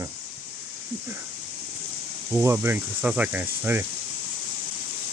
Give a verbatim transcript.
Boa, Branco, só sacanagem, olha.